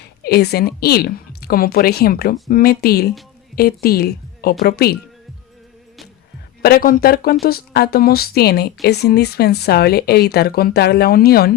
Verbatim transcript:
es en il, como por ejemplo metil, etil o propil. Para contar cuántos átomos tiene, es indispensable evitar contar la unión